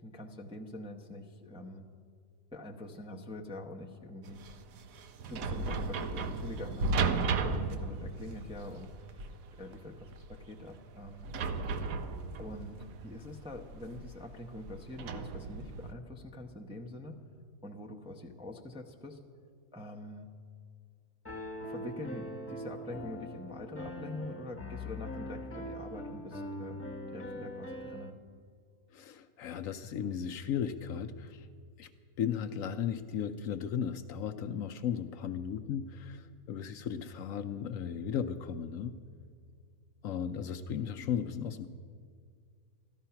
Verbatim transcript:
Den kannst du in dem Sinne jetzt nicht ähm, beeinflussen, den hast du jetzt ja auch nicht irgendwie zugegangen. Er klingelt ja und er liefert das Paket ab. Ähm, und wie ist es da, wenn diese Ablenkungen passieren, die du quasi nicht beeinflussen kannst in dem Sinne und wo du quasi ausgesetzt bist, ähm, verwickeln diese Ablenkungen dich in weitere Ablenkungen oder gehst du danach dann direkt über die Arbeit und bist äh, direkt wieder quasi drin? Ja, das ist eben diese Schwierigkeit. Ich bin halt leider nicht direkt wieder drin. Es dauert dann immer schon so ein paar Minuten, bis ich so den Faden äh, wiederbekomme. Ne? Und also das bringt mich ja schon so ein bisschen aus dem